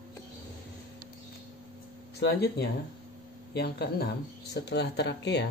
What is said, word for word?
Selanjutnya, yang keenam, setelah trakea